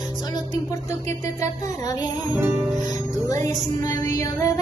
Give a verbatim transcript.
Solo te importó que te tratara bien. Tú de diecinueve y yo de